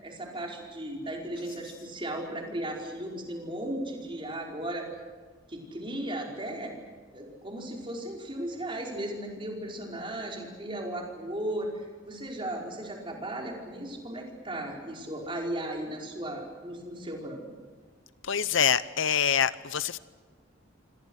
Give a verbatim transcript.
Essa parte de, da inteligência artificial para criar filmes, tem um monte de I A agora que cria até como se fossem filmes reais mesmo, né? Cria o personagem, cria o ator. Você já, você já trabalha com isso? Como é que está isso, a I A aí na sua, no, no seu ramo? Pois é, é, você